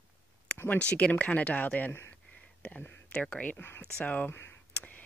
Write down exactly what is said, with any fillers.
once you get them kind of dialed in, then they're great. So